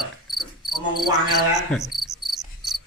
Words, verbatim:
Ngomong uangnya kan.